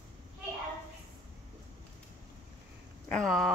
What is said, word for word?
Hey, Alex. Aww.